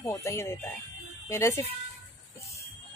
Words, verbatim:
होता ही रहता है मेरा सिर्फ